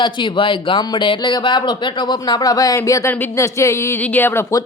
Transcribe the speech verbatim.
ભાઈ ગામડે એટલે કે ભાઈ આપણો પેટ્રોલ પંપ ના આપણા ભાઈ બે ત્રણ બિઝનેસ છે એ જગ્યાએ આપણે